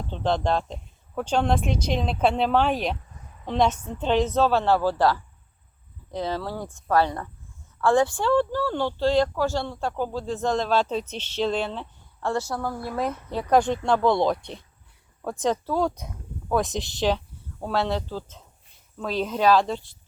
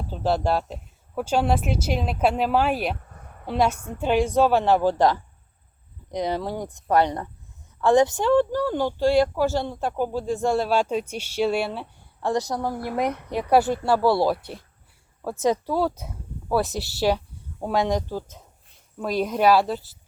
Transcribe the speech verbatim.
туди дати. Хоча в нас лічильника немає, у нас централізована вода е, муніципальна. Але все одно, ну, то як кожен тако буде заливати ці щілини. Але, шановні, ми, як кажуть, на болоті. Оце тут, ось іще у мене тут мої грядочки.